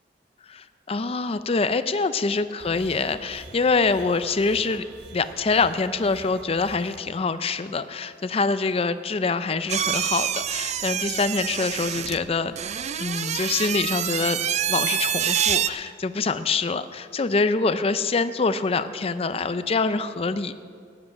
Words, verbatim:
哦，对，哎，这样其实可以诶，因为我其实是两前两天吃的时候觉得还是挺好吃的，就它的这个质量还是很好的。但是第三天吃的时候就觉得，嗯，就心理上觉得老是重复，就不想吃了。所以我觉得如果说先做出两天的来，我觉得这样是合理